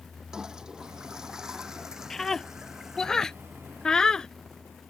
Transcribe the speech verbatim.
Ah! Ah! Ah!